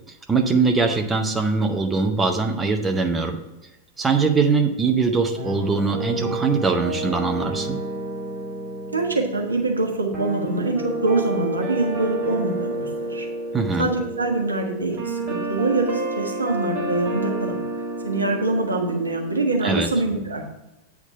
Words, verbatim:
Ama kiminle gerçekten samimi olduğumu bazen ayırt edemiyorum. Sence birinin iyi bir dost olduğunu en çok hangi davranışından anlarsın? Gerçekten iyi bir dost olup olmadığını en çok zor zamanlarda yanında olup olmadığını gösterir. Hı hı. Sadece güzel günlerde değil, sıkıntılı ya da stresli anlarda da yanında kalan, seni yargılamadan dinleyen biri genelde Evet. samimi karar.